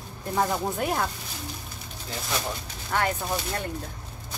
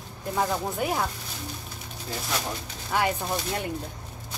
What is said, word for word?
Tem mais alguns aí, Rafa? Essa rosa. Ah, essa rosinha é linda.